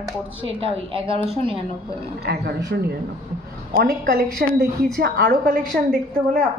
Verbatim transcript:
পড়ছে এটা ওই এগারোশো নিরানব্বই এগারোশো নিরানব্বই। অনেক কালেকশন দেখিয়েছে, আরও কালেকশন দেখতে হলে